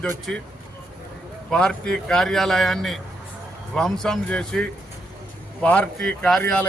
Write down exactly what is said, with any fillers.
వచ్చి పార్టీ కార్యాలయాన్ని ధ్వంసం చేసి పార్టీ కార్యాలయం